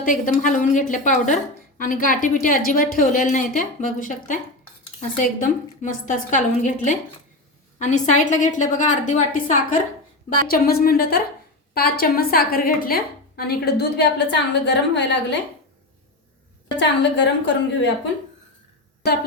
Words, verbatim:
ते एकदम हलवून घेतले पावडर आणि गाठी बिठी अजिबात ठेवलेल्या नाही त्या बघू शकता असं एकदम मस्तच कालवून घेतले आणि साईडला घेतले बघा अर्धी वाटी साखर पाच चम्मच म्हणलं तर पाच चम्मच साखर घेतले आणि इकडे दूध बी आपलं चांगलं गरम व्हायला लागले चांगलं गरम करून घेऊया आपण